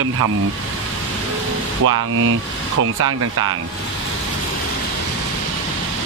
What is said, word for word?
เริ่มทำวางโครงสร้างต่างๆ